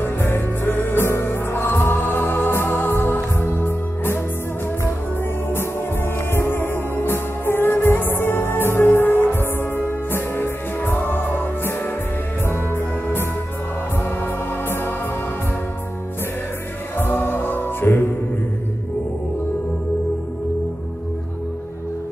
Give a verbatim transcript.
Cherry